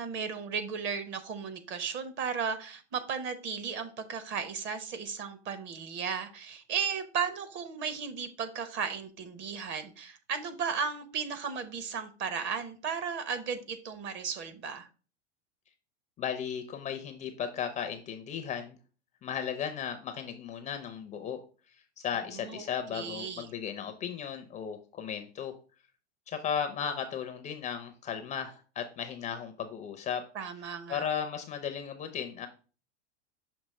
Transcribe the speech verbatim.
merong regular na komunikasyon para mapanatili ang pagkakaisa sa isang pamilya. Eh, paano kung may hindi pagkakaintindihan? Ano ba ang pinakamabisang paraan para agad itong maresolba? Bali kung may hindi pagkakaintindihan, mahalaga na makinig muna ng buo sa isa't Hmm, isa bago okay. magbigay ng opinyon o komento. Tsaka makakatulong din ang kalma at mahinahong pag-uusap Tama nga. para mas madaling abutin ang